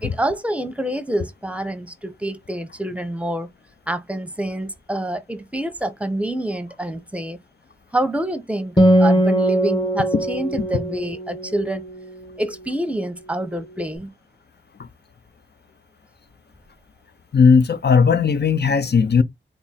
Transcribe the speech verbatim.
It also encourages parents to take their children more often since uh, it feels uh, convenient and safe. How do you think urban living has changed the way uh, children experience outdoor play? Mm, so urban living has reduced